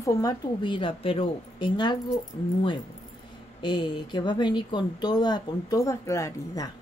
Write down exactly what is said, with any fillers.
transformar tu vida, pero en algo nuevo, eh, que va a venir con toda, con toda claridad.